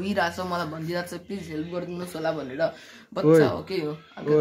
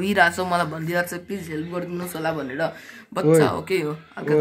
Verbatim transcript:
भइरहेछ मलाई भन्दिरहेछ please help गरिदिनुस् होला भनेर बच्चा हो के हो